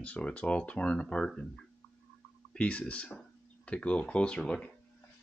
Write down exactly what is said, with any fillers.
So it's all torn apart in pieces. Take a little closer look.